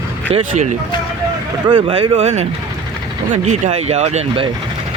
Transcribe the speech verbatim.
specially તો એ ભાઈડો હે ને જી થાય જાવ દે ને ભાઈ